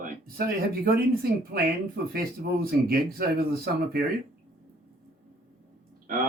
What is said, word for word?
So have you got anything planned for festivals and gigs over the summer period?